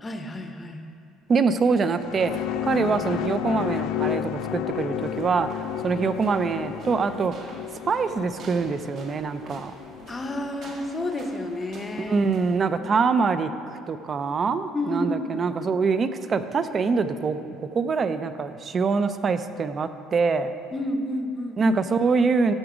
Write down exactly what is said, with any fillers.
はいはいはい。でもそうじゃなくて、彼はそのひよこ豆のカレーとか作ってくれる時はそのひよこ豆とあとスパイスで作るんですよね。なんかああ、そうですよね。うんなんかターマリックとか、うん、なんだっけなんかそういういくつか確かインドって 5, 5個ぐらいなんか主要のスパイスっていうのがあって、うんうんうん、なんかそういう